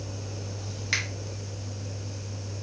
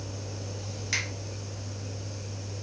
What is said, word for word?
(no speech)